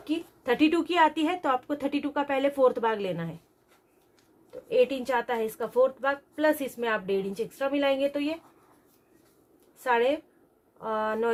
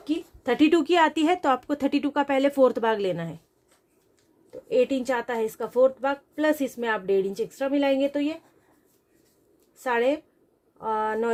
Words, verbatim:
कि thirty two की आती है तो आपको थर्टी टू का पहले फोर्थ भाग लेना है। तो एट इंच आता है इसका फोर्थ भाग, प्लस इसमें आप डेढ़ इंच एक्स्ट्रा मिलाएंगे तो ये साढ़े नौ